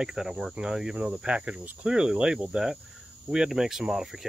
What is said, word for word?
that I'm working on, even though the package was clearly labeled that. We had to make some modifications.